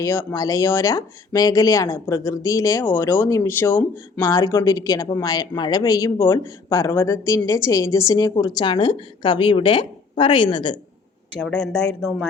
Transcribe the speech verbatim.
മലയോര മേഖലയാണ്. പ്രകൃതിയിലെ ഓരോ നിമിഷവും മാറിക്കൊണ്ടിരിക്കുകയാണ്. അപ്പോൾ മഴ മഴ പെയ്യുമ്പോൾ പർവ്വതത്തിൻ്റെ ചേഞ്ചസിനെ കുറിച്ചാണ് കവി ഇവിടെ പറയുന്നത്. അവിടെ എന്തായിരുന്നു?